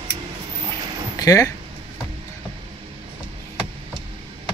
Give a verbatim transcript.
Okay.